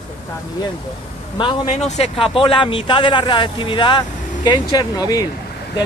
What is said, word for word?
Se está midiendo. Más o menos se escapó la mitad de la radiactividad que en Chernobyl.